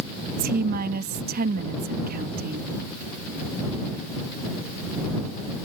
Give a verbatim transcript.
T minus ten minutes and counting.